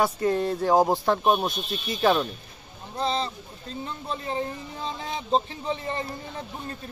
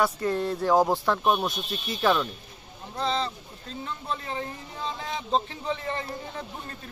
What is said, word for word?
আজকে যে অবস্থান কর্মসূচি কি কারণে? আমরা তিন নং গলিয়ারা ইউনিয়নে দক্ষিণ গলিয়ারা ইউনিয়নের দুর্নীতির